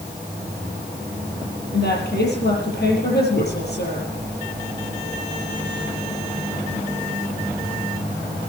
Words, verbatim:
In that case, he'll have to pay for his whistle, sir.